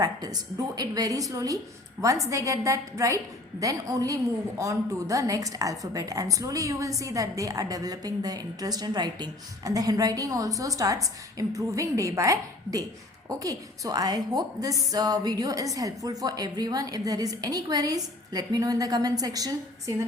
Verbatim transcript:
practice. Do it very slowly. Once they get that right, then only move on to the next alphabet, and slowly you will see that they are developing their interest in writing, and the handwriting also starts improving day by day. Okay, so I hope this uh, video is helpful for everyone. If there is any queries, let me know in the comment section. See you in the